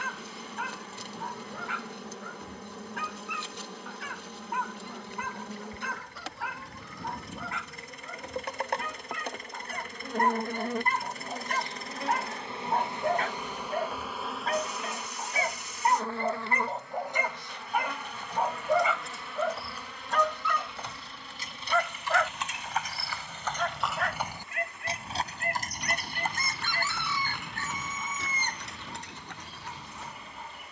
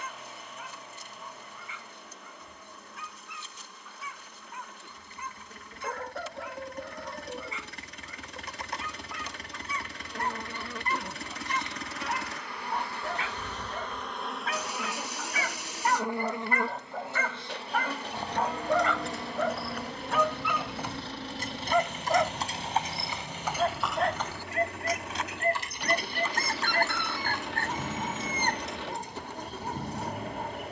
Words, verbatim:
(no speech)